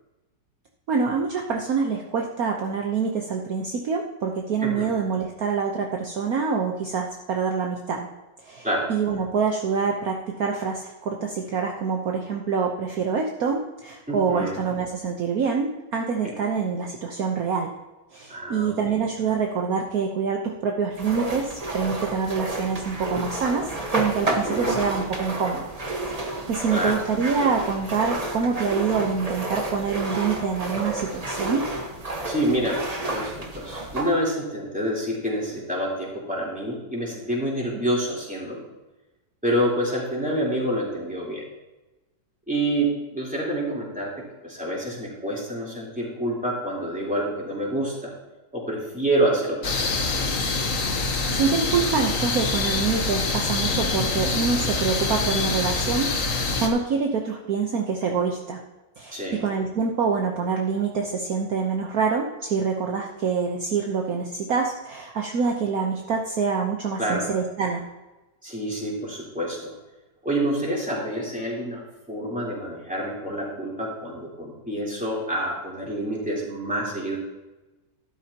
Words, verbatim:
Bueno, a muchas personas les cuesta poner límites al principio porque tienen Ujú, miedo de molestar a la otra persona o quizás perder la amistad. Y claro. bueno, puede ayudar a practicar frases cortas y claras como por ejemplo, prefiero esto o esto Ujú. no me hace sentir bien antes de estar en la situación real. Y Ah, también okey. ayuda a recordar que cuidar tus propios límites permite tener relaciones un poco más sanas, aunque al principio sea un poco incómodo. Decime, ¿te Claro. gustaría contar cómo te ha ido al intentar poner un límite en alguna situación? Sí, mira, te lo escuchas. Una vez intenté decir que necesitaba tiempo para mí y me sentí muy nervioso haciéndolo, pero pues al final mi amigo lo entendió bien. Y me gustaría también comentarte que pues a veces me cuesta no sentir culpa cuando digo algo que no me gusta o prefiero hacer otra cosa. Sentir culpa después de poner límites pasa mucho porque uno se preocupa por la relación o no quiere que otros piensen que es egoísta. Y con Sí, el tiempo, bueno, poner límites se siente menos raro si recordás que decir lo que necesitas ayuda a que la amistad sea mucho más sincera claro. y sana. Sí, sí, por supuesto. Oye, me gustaría saber si hay alguna forma de manejar mejor la culpa cuando empiezo a poner límites más seguido.